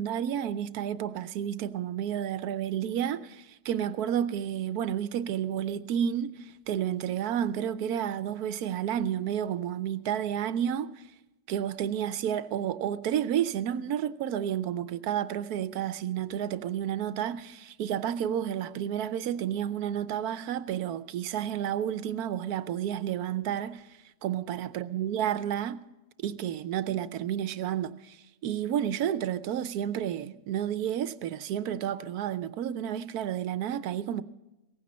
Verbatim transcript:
secundaria, en esta época así, viste, como medio de rebeldía, que me acuerdo que, bueno, viste que el boletín te lo entregaban, creo que era dos veces al año, medio como a mitad de año, que vos tenías cier- o, o tres veces, no, no recuerdo bien, como que cada profe de cada asignatura te ponía una nota y capaz que vos en las primeras veces tenías una nota baja, pero quizás en la última vos la podías levantar como para promediarla y que no te la termine llevando. Y bueno, y yo dentro de todo siempre, no diez pero siempre todo aprobado. Y me acuerdo que una vez, claro, de la nada caí como